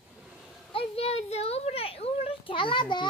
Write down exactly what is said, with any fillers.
Over, over, tell her that.